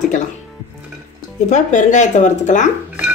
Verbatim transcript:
வறுத்துக்கலாம். இப்போ பெருங்காயத்தை வறுத்துக்கலாம்.